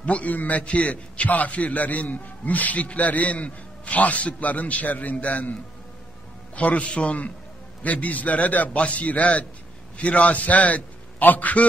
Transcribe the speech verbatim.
bu ümmeti kafirlerin, müşriklerin, fasıkların şerrinden korusun ve bizlere de basiret, firaset, akıl